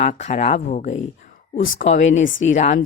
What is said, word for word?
आँख खराब हो गई। उस कौवे ने श्री राम